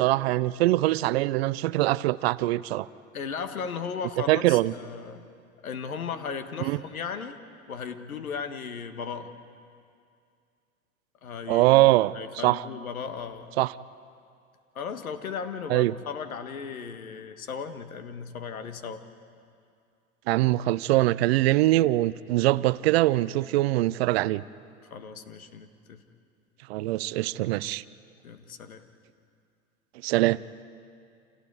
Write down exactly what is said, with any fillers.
بصراحة يعني الفيلم خلص على إيه؟ لأن أنا مش فاكر القفلة بتاعته إيه بصراحة. القفلة إن هو أنت فاكر خلاص، ولا؟ آه، إن هم هيقنعهم مم. يعني، وهيدوا له يعني براءة. هي... آه صح. هيخلوه براءة. صح. خلاص لو كده يا عم نبقى أيوه. نتفرج عليه سوا، نتقابل نتفرج عليه سوا. يا عم خلصانة، كلمني ونظبط كده ونشوف يوم ونتفرج عليه. خلاص ماشي نتفق. خلاص قشطة ماشي. يلا سلام. سلام.